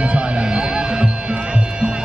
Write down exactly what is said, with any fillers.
Thailand.